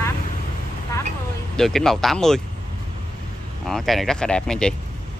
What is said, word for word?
tám mươi. Đường kính màu tám mươi. Đó, cây này rất là đẹp nha anh chị.